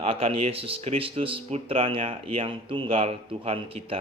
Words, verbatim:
akan Yesus Kristus, Putranya yang tunggal Tuhan kita.